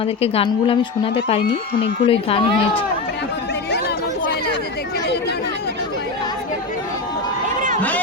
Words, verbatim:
আমাদেরকে গানগুলো আমি শোনাতে পারিনি, অনেকগুলোই গান হয়েছে।